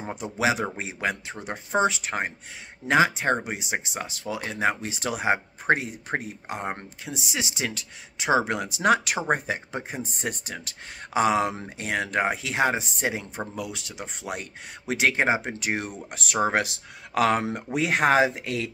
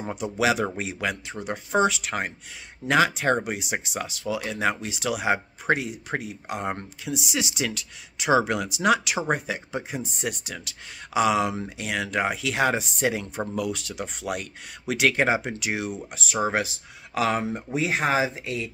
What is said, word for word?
of the weather we went through the first time. Not terribly successful in that we still had pretty, pretty um, consistent turbulence. Not terrific, but consistent. Um, and uh, he had us sitting for most of the flight. We did get up and do a service. Um, we have a